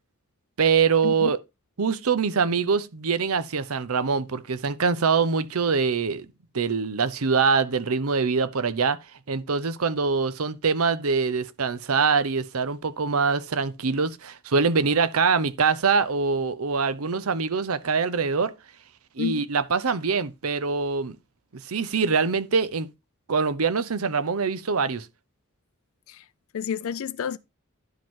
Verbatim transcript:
Ujú. Pero justo mis amigos vienen hacia San Ramón porque se han cansado mucho de, de la ciudad, del ritmo de vida por allá. Entonces, cuando son temas de descansar y estar un poco más tranquilos, suelen venir acá a mi casa o, o a algunos amigos acá de alrededor y Ujú. la pasan bien. Pero sí, sí, realmente en colombianos en San Ramón he visto varios. Pues sí está chistoso.